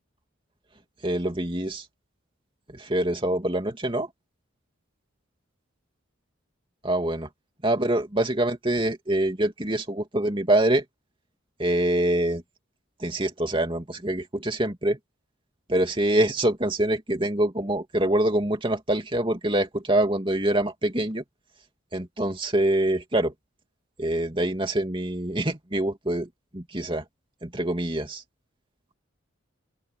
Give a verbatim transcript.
Eh, los V Gs, fiebre de sábado por la noche, ¿no? Ah, bueno. Ah, pero básicamente eh, yo adquirí esos gustos de mi padre. eh, Te insisto, o sea, no es música que escuche siempre, pero sí son canciones que tengo como, que recuerdo con mucha nostalgia porque las escuchaba cuando yo era más pequeño. Entonces, claro, eh, de ahí nace mi, mi gusto, quizá, entre comillas.